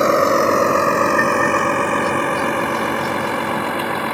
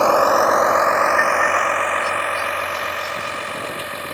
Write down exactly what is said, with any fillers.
(no speech)